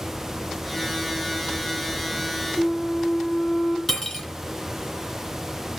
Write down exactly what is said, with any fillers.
(no speech)